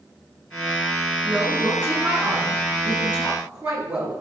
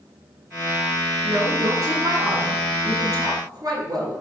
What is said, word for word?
No, don't turn my arm. You can talk quite well